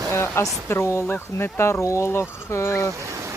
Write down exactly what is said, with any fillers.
астролог, не таролог,